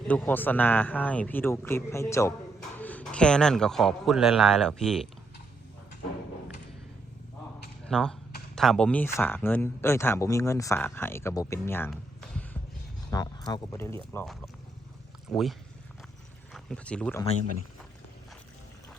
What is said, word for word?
ดูโฆษณาให้พี่ดูคลิปให้จบแค่นั้นก็ขอบคุณหลายๆแล้วพี่เนาะถามบ่มีฝากเงินเอ้ยถามบ่มีเงินฝากให้กับบ่เป็นหยังเนาะเฮาก็บ่ได้เรียกร้องหรอกอุ้ยมันสิรูดออกมายังบัดนี้